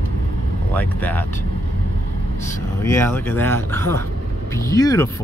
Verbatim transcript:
like that. So yeah, look at that. Huh. Beautiful.